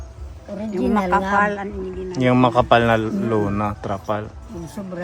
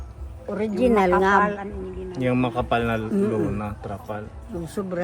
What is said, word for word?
Original nga. Yung makapal na luna, trapal. Yung sobra.